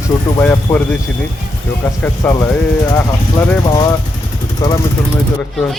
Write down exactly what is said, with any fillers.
छोटू बाया परदेशीने तो कस काय चालला आहे हसला रे भावा. चला मित्रांनो इथं रक्त